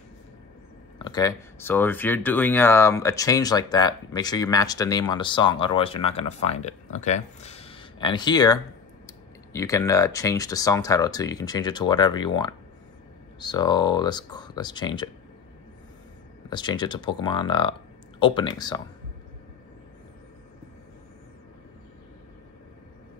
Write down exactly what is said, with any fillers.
Okay, so if you're doing um, a change like that, make sure you match the name on the song, otherwise you're not gonna find it, okay? And here, you can uh, change the song title too. You can change it to whatever you want. So let's let's change it. Let's change it to Pokemon uh, opening song.